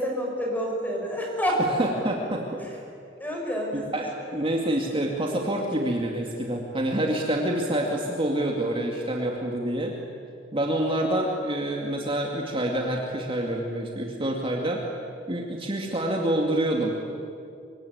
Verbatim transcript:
Sen not the go T V. Yok yani. Neyse işte pasaport gibiydi eskiden. Hani her işlemde bir sayfası doluyordu oraya işlem yapıldı diye. Ben onlardan e, mesela üç ayda, her kış aylarında işte üç dört ayda iki üç tane dolduruyordum.